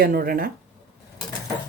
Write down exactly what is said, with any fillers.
ನೋಡೋಣ.